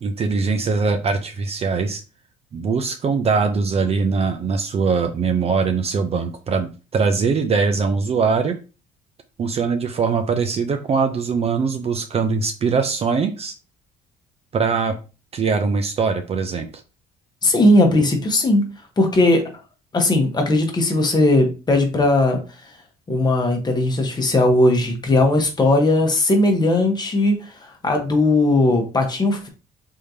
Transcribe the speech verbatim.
inteligências artificiais buscam dados ali na, na sua memória, no seu banco, para trazer ideias a um usuário, funciona de forma parecida com a dos humanos buscando inspirações para criar uma história, por exemplo. Sim, a princípio sim. Porque, assim, acredito que se você pede para uma inteligência artificial hoje criar uma história semelhante à do Patinho,